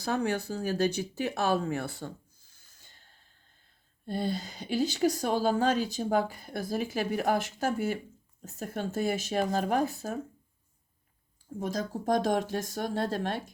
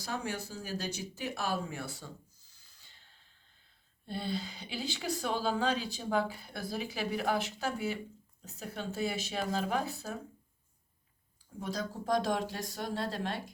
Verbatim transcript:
sanmıyorsun ya da ciddi almıyorsun. E, ilişkisi olanlar için bak, özellikle bir aşkta bir sıkıntı yaşayanlar varsa, bu da kupa dörtlüsü ne demek?